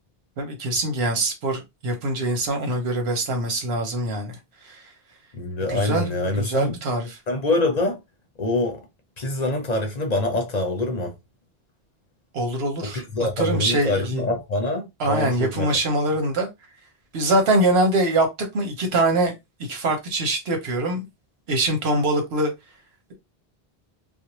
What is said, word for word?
Tabii kesin ki yani spor yapınca insan ona göre beslenmesi lazım yani. Ve aynen Güzel, ya, aynen. güzel bir Sen, tarif. sen bu arada o pizzanın tarifini bana at ha, olur mu? Olur O olur. pizza Atarım hamurunun tarifini şey, at bana. Ben aynen onu çok yapım merak ediyorum. aşamalarında. Biz zaten genelde yaptık mı iki tane, iki farklı çeşit yapıyorum. Eşim ton balıklı